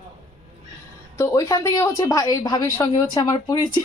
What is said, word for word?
তো ওইখান থেকে হচ্ছে এই ভাবির সঙ্গে হচ্ছে আমার পরিচয়।